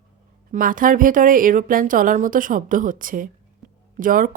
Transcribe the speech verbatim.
মাথার ভেতরে এরোপ্লেন চলার মতো শব্দ হচ্ছে। জ্বর